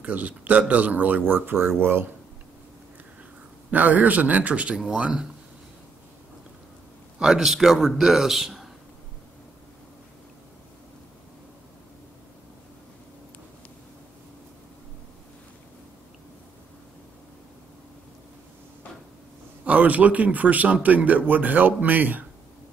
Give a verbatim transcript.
because that doesn't really work very well. Now here's an interesting one. I discovered this. I was looking for something that would help me